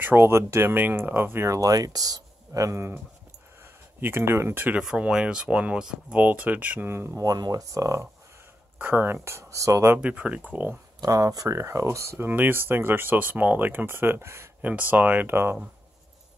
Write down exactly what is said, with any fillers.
control the dimming of your lights, and you can do it in two different ways, one with voltage and one with uh, current. So that would be pretty cool uh, for your house. And these things are so small they can fit inside um,